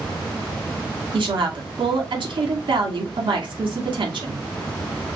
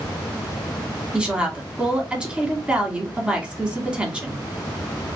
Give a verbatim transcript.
He shall have the full educative value of my exclusive attention.